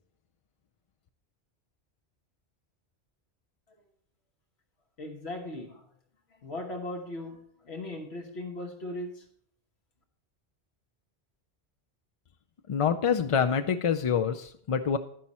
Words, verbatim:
Exactly. What about you? Any interesting bus stories? Not as dramatic as yours, but one.